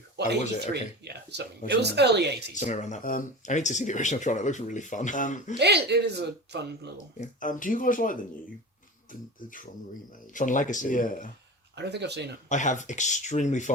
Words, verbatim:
Well, oh, eighty-three, was it? Okay. Yeah, so it was around, early eighties. Somewhere around that. Um, I need to see the original Tron. It looks really fun. Um, it, it is a fun little... Yeah. Um, do you guys like the new the, the Tron remake? Tron Legacy? Yeah. I don't think I've seen it. I have extremely fun